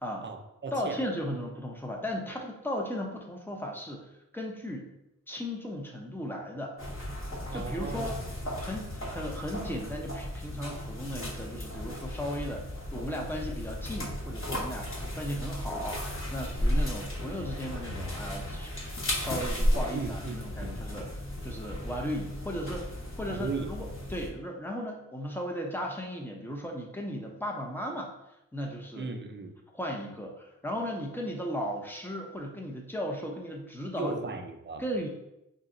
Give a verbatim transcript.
啊。哦，道歉。道歉是有很多种不同说法，但他这个道歉的不同说法是根据轻重程度来的。就比如说很很很简单，就平平常普通的一个，就是比如说稍微的，我们俩关系比较近，或者说我们俩关系很好，那属于那种朋友之间的那种啊，稍微就不好意思啊，就那种感觉，就是就是瓦绿，或者是或者是如果对，然后呢，我们稍微再加深一点，比如说你跟你的爸爸妈妈，那就是嗯嗯，换一个，然后呢，你跟你的老师或者跟你的教授、跟你的指导又换一个。更